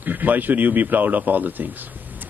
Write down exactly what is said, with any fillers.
Why should you be proud of all the things?